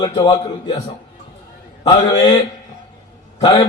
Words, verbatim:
வாக்கு வித்தியாசம். ஆகவே